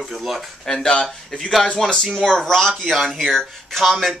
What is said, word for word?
Good luck. And uh, if you guys want to see more of Rocky on here, comment